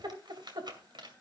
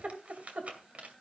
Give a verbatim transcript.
(no speech)